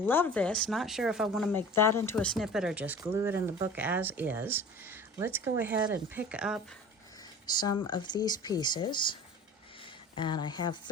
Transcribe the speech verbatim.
Love this. Not sure if I want to make that into a snippet or just glue it in the book as is. Let's go ahead and pick up some of these pieces. And I have